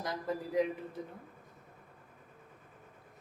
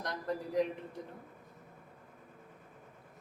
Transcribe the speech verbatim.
ನಂಗೆ ಬಂದಿದೆ ಎರಡರದ್ದು.